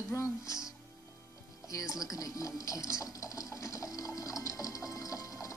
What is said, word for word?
The Bronx. Here's looking at you, Kit.